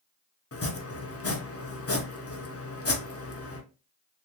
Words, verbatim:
(no speech)